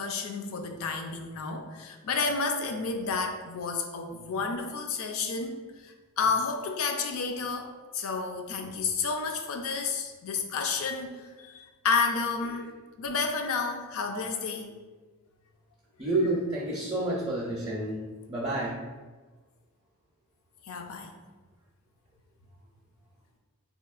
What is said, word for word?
discussion for the time being now, but I must admit that was a wonderful session. I hope to catch you later. So, thank you so much for this discussion, and um, goodbye for now. Have a blessed day. You too. Thank you so much for the session. Bye bye. Yeah, bye.